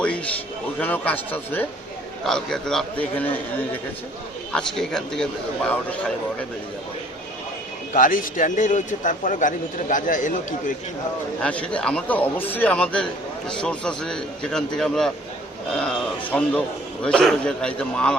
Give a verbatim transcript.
ওই ওইখানেও কাজটা আছে, কালকে রাত্রে এখানে এনে রেখেছে, আজকে এখান থেকে বারোটা সাড়ে বারোটায় বেরিয়ে যাবো। গাড়ি স্ট্যান্ডে রয়েছে, তারপরে গাড়ির ভিতরে গাঁজা এলো কী করে, কী? হ্যাঁ, সেটা আমরা তো অবশ্যই আমাদের সোর্স আছে যেখান থেকে আমরা সন্দেহ হয়েছিল যে গাড়িতে মাল